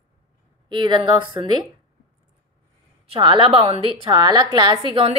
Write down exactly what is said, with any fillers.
ఈ విధంగా వస్తుంది. చాలా బాగుంది, చాలా క్లాసీగా ఉంది.